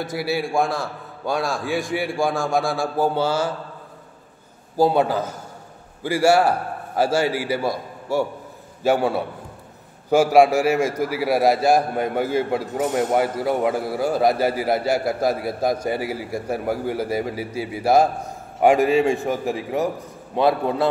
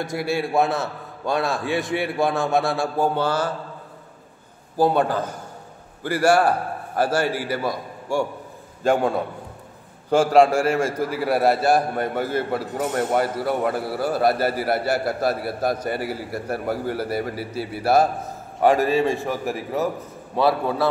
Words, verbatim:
வச்சுக்கிட்டே இருக்குவானா வானா இயேசுவே இருக்குவானா வானா நான் போமா போக மாட்டான். புரியுதா? அதுதான் இன்னைக்கு டெமோ. ஓ ஜெபம் பண்ணோம். சோத்ராண்டவரே மை துதிக்கிற ராஜா மை மகிமைப்படுத்துகிறோம், மை வாழ்த்துகிறோம், வணங்குகிறோம். ராஜாஜி ராஜா கத்தாதி கத்தா சேனைகளின் கத்தர் மகிமையுள்ள தேவன் நித்திய பிதா ஆண்டவரே மை சோத்தரிக்கிறோம். மார்க் ஒன்றாம்